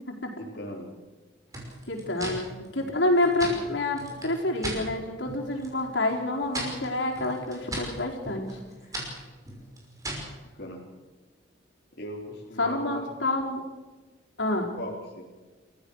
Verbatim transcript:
Kitana. Kitana. Kitana é minha, pre- minha preferida, né? De todos os mortais, normalmente ela é aquela que eu escolho bastante. Kitana. Eu costumo Só no usar. mortal. Ah. Qual que você